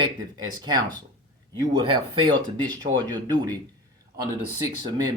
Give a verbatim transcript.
effective as counsel. You would have failed to discharge your duty under the Sixth Amendment.